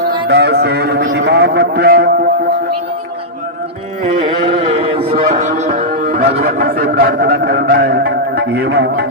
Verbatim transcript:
दासोऽयं शिवामत्वा भगवती से प्रार्थना करना है। ये